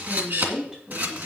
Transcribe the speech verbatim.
Handshake.